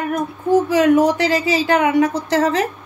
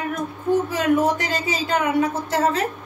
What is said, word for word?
খুব লোতে রেখে এটা রান্না করতে হবে।